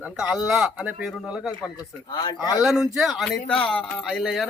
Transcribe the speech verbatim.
అంటే అల్లా అనే పేరు ఉన్న వాళ్ళకి అది పనికొస్తుంది. అల్ల నుంచే అనిత ఐలయ్య